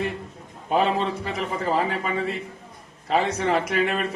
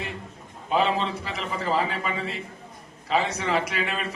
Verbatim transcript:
పాలమూరు ఎత్తిపోతల పథకం ఆన్నే పన్నది, కాళేశ్వరం అట్లా ఎండబెడుతుంది.